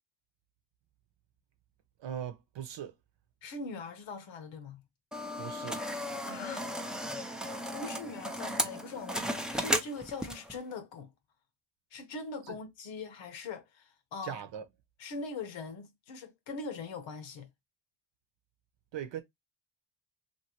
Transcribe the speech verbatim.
呃，不是，是女儿制造出来的，对吗？不是，不是女儿造出来的，也不是老公。这个叫声是真的公，是真的是公鸡，还是，呃，假的，是那个人，就是跟那个人有关系？对，跟